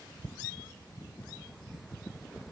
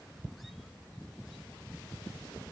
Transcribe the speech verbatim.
(no speech)